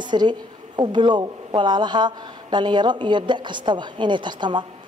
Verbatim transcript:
siri u bilow walaalaha dhalinyaro iyo dad kastaba inay tartamaan